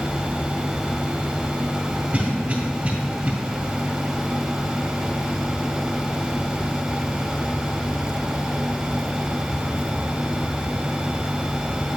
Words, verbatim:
(no speech)